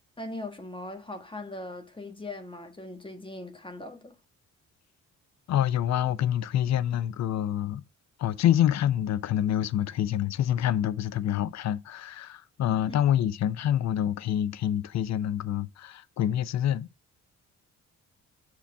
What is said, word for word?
那你有什么好看的推荐吗？就你最近看到的？哦，有啊，我给你推荐那个，哦，最近看的可能没有什么推荐的，最近看的都不是特别好看。呃，但我以前看过的，我可以给你推荐那个《鬼灭之刃》。